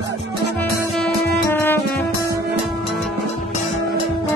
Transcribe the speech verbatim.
(no speech)